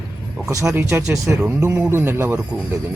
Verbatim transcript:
ఒకసారి రీఛార్జ్ చేస్తే రెండు మూడు నెలల వరకు ఉండేది.